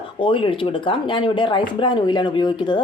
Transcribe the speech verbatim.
Oil ഒഴിച്ചു കൊടുക്കാം. ഞാനിവിടെ റൈസ് ബ്രാൻ ഓയിലാണ് ഉപയോഗിക്കുന്നത്.